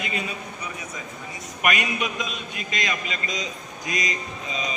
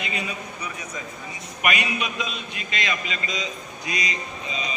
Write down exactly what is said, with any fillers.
घेणं खूप गरजेचं आहे आणि स्पाईनबद्दल जे काही आपल्याकडं जे